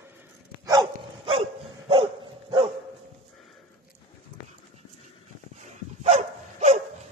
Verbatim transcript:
(no speech)